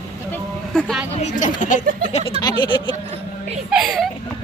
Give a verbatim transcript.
Bagong